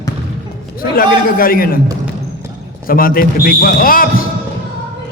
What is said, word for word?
Saan lagi nagagaling yan ah? Sa bate, pipik pa. Ops!